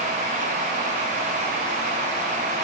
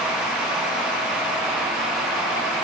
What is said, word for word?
(no speech)